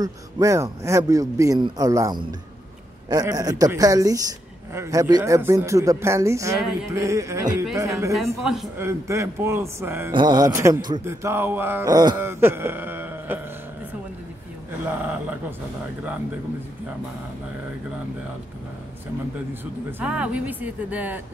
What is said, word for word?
Where have you been around? Uh, at the place. Palace? Uh, have yes, you have been every, to the palace? Every yeah, place, yeah, every palace, temples. And temples, and uh, temple. The tower, uh. the, la, la cosa, la grande, come si chiama, la grande altra, siamo andati su dove siamo Ah, andati. We visited the